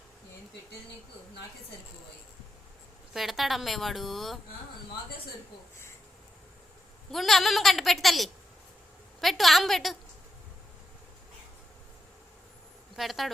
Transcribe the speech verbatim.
నేను పెట్టేది నీకు నాకే సరిపోయి. పెడతాడమ్మే వాడు, మాకే సరిపో. గుండు అమ్మమ్మ కంట పెట్టు తల్లి, పెట్టు, ఆమె పెట్టు, పెడతాడు.